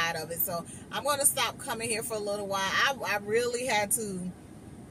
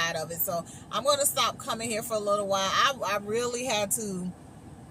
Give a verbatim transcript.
of it. So I'm going to stop coming here for a little while. I, I really had to